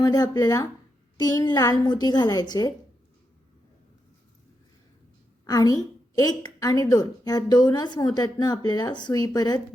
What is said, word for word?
मध्ये आपल्याला तीन लाल मोती घालायचे आणि एक आणि दोन या दोनच मोत्यातनं आपल्याला सुई परत